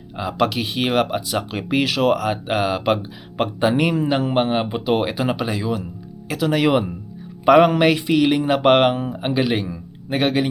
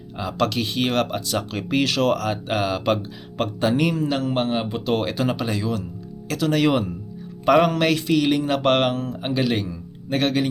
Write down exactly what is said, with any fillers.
uh, paghihirap at sakripisyo at uh, pag, pagtanim ng mga buto, ito na pala yun. Ito na yun. Parang may feeling na parang ang galing. Nagagaling